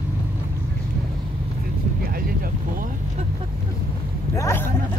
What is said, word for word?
Sitzen die alle davor? Ja.